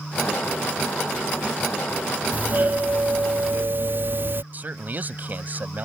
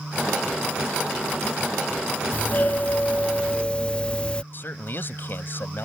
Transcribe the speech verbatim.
Certainly is a kid, said Mel.